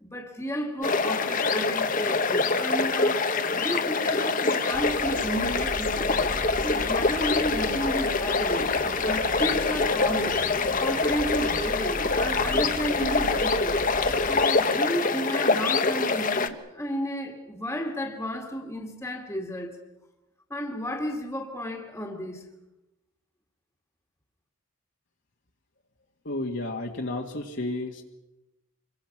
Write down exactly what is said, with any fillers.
But real growth often doesn't take this. This difference can't be ignored. It is not only making you valuable, but skills are forming, confidence is building, and understanding is growing. So build inner long-term vision in a world that wants to instant results. And what is your point on this? Oh yeah, I can also say